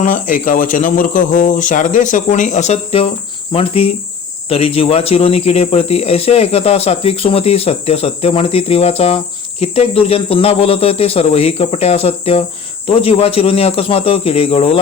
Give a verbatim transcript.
एकावचन मूर्ख हो. शारदे सकोणी असत्य म्हणती तरी जीवा चिरोनी किडे पळती. ऐसे ऐकता सात्विक सुमती सत्य सत्य म्हणती त्रिवाचा. कित्येक दुर्जन पुन्हा बोलत ते सर्वही कपट्या असत्य. तो जीवा चिरोनी अकस्मात किडे गळवला